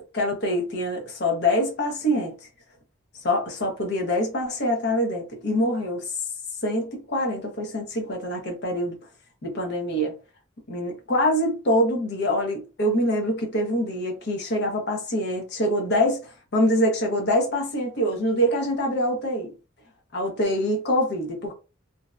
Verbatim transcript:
Aquela U T I tinha só dez pacientes, só, só podia dez pacientes ali dentro, e morreu cento e quarenta ou foi cento e cinquenta naquele período de pandemia. Quase todo dia, olha, eu me lembro que teve um dia que chegava paciente, chegou dez, vamos dizer que chegou dez pacientes hoje, no dia que a gente abriu a U T I. A U T I Covid, por,